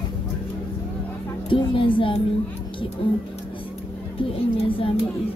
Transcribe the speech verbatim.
Tous mes amis qui ont tous mes amis